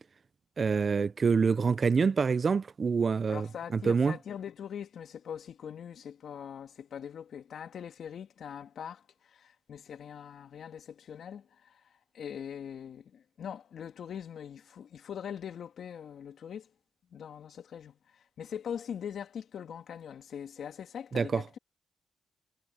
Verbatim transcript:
heu, que le Grand Canyon, par exemple, ou Alors heu, ça un peu attire, ça moins? attire des touristes, mais c'est pas aussi connu, c'est pas, c'est pas développé. T'as un téléphérique, t'as un parc, mais c'est rien, rien d'exceptionnel. Et non, le tourisme, il faut, il faudrait le développer, euh, le tourisme, dans, dans cette région. Mais c'est pas aussi désertique que le Grand Canyon. C'est, c'est assez sec, t'as des D'accord. cactus.